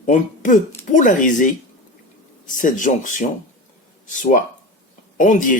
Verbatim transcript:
on peut polariser cette jonction, soit on dirige